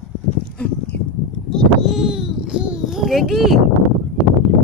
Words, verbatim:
Gigi.